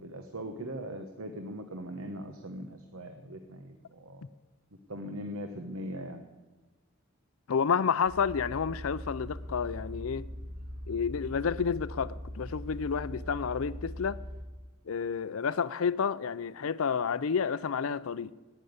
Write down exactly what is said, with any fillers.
الاسواق وكده سمعت ان هم كانوا مانعيننا اصلا من الاسواق لغايه ما يبقوا مطمنين مية في المية يعني. هو مهما حصل يعني هو مش هيوصل لدقه يعني ايه, إيه ما زال في نسبه خطا. كنت بشوف فيديو الواحد بيستعمل عربيه تسلا، إيه رسم حيطه يعني حيطه عاديه رسم عليها طريق